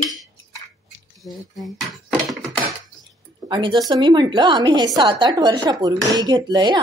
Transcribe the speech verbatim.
आणि जसं मी म्हटलं, आम्ही हे सात आठ वर्षापूर्वी घेतलंय.